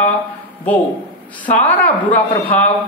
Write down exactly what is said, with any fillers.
वो सारा बुरा प्रभाव